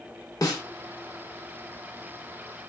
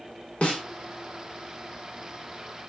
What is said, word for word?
(no speech)